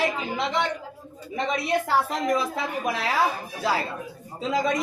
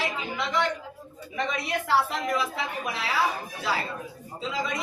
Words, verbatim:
नगर नगरीय शासन व्यवस्था को बनाया जाएगा। तो नगरीय